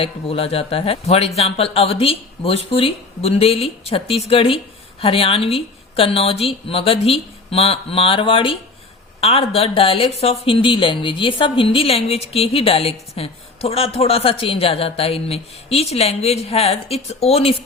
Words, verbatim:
बोला जाता है। फॉर एग्जाम्पल अवधी, भोजपुरी, बुंदेली, छत्तीसगढ़ी, हरियाणवी, कन्नौजी, मगधी, मा, Marwari are the dialects of Hindi language. ये सब हिंदी लैंग्वेज के ही डायलेक्ट्स हैं, थोड़ा थोड़ा सा चेंज आ जाता है इनमें। Each language has its own